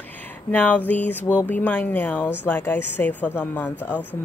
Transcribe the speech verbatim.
Now, these will be my nails, like I say, for the month of